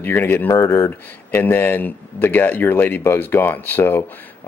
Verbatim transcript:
you're going to get murdered, and then the guy, your ladybug's gone. So